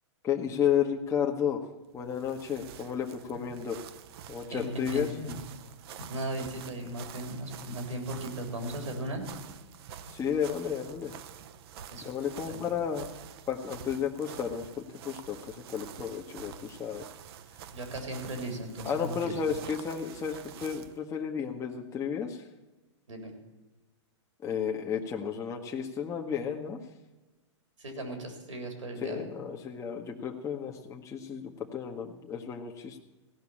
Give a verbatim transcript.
¿Qué dice Ricardo? Buenas noches, ¿cómo le fue comiendo? ¿Cómo te Bien, bien, bien. sigues? Nada, Vicito, y más bien, más, más bien poquitas. Vamos a hacer una. Sí, déjale, déjale. Eso. Déjale como para, para antes de acostarnos, porque pues toca sacarle provecho, ya tú sabes. Yo acá siempre listo, Ah, entonces no, vamos pero ¿sabes listos. qué? ¿Sabes, sabes qué pre- preferiría en vez de trivias? Dime. Eh, echemos unos chistes más bien, ¿no? Sí, ya muchas trivias por el Sí, día de hoy. no, sí, ya, yo creo que un un chistecito para tener unos sueños chistes.